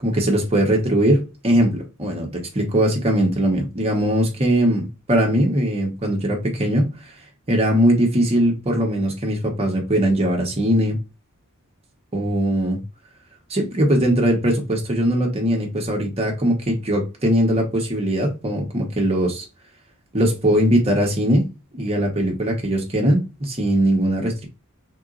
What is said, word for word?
como que se los puede retribuir. Ejemplo, bueno, te explico básicamente lo mío. Digamos que mm, para mí, eh, cuando yo era pequeño, era muy difícil por lo menos que mis papás me pudieran llevar a cine o... Sí, porque pues dentro del presupuesto ellos no lo tenían y pues ahorita como que yo teniendo la posibilidad, como, como que los, los puedo invitar a cine y a la película que ellos quieran sin ninguna restricción.